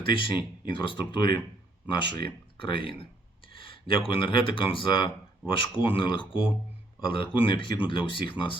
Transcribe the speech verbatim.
енергетичній інфраструктурі нашої країни. Дякую енергетикам за важку, нелегку, але таку необхідну для усіх нас